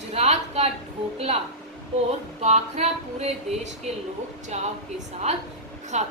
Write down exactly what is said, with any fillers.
गुजरात का ढोकला और बाखरा पूरे देश के लोग चाव के साथ खाते हैं।